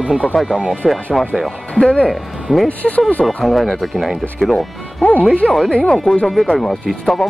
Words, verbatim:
文化会館も制覇しましたよ。でね、飯そろそろ考えないといけないんですけど、もう飯はね、今小磯ベーカリーもあるし、スタバ